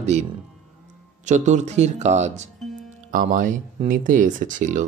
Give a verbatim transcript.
দিন চতুর্থীর কাজ আমায় নিতে এসেছিল।